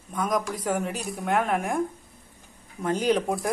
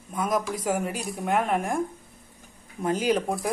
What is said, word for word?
மாங்காய் புளி சாதம் ரெடி. இதுக்கு மேலே நான் மல்லி இலை போட்டு